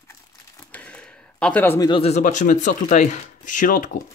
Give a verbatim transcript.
A teraz, moi drodzy, zobaczymy, co tutaj w środku.